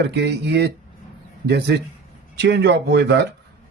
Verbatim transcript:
करके ये जैसे चेंज ऑफ वेदर